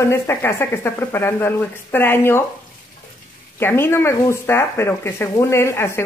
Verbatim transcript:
En esta casa que está preparando algo extraño, que a mí no me gusta, pero que según él hace